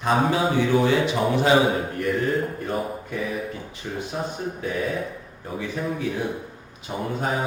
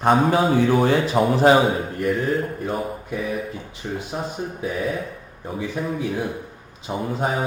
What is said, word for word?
단면 위로의 정사용 에너지, 얘를 이렇게 빛을 쐈을 때 여기 생기는 정사용